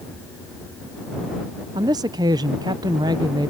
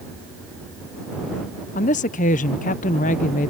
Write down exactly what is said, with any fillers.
On this occasion, Captain Wragge made